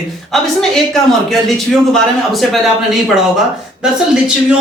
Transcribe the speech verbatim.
अब इसने एक काम और किया, लिच्छवियों के बारे में अब से पहले आपने नहीं पढ़ा होगा। दरअसल लिच्छवियों